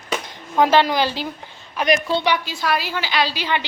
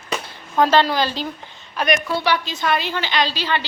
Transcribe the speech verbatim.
ਹੁਣ ਤੁਹਾਨੂੰ L D ਆ ਵੇਖੋ। बाकी सारी हुण एल डी साडी